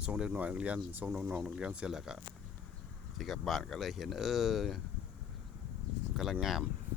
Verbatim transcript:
ส่งเด็กหน่อยนักเรียนส่งน้องๆนักเรียนเสร็จแล้วก็สิกลับบ้านก็เลยเห็นเออกำลังงาม